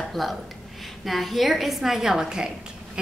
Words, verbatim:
upload. Now here is my yellow cake.